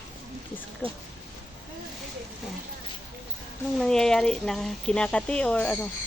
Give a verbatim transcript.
Diyos ko. Anong nangyayari? Na kinakati or ano?